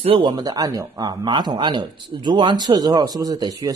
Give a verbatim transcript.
使我们的按钮啊，马桶按钮如完测之后，是不是得需要